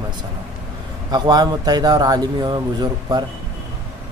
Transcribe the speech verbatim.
अक़वाम मुत्तहिदा और आलमी यौम बुज़ुर्ग पर